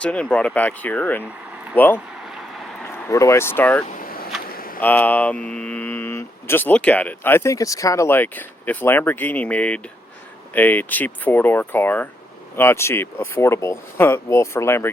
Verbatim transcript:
and brought it back here. And well, where do I start? Um, just look at it. I think it's kind of like if Lamborghini made a cheap four-door car, not cheap, affordable. Well, for Lamborghini.